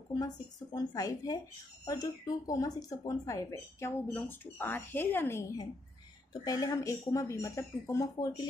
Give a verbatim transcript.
Comma six upon five है, और जो two comma six upon five है क्या वो बिलोंग्स टू आर है या नहीं है। तो पहले हम ए कोमा बी मतलब टू कोमा फोर के लिए